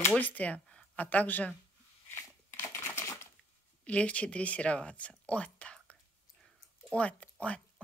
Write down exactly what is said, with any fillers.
удовольствие, а также легче дрессироваться. Вот так. Вот, вот.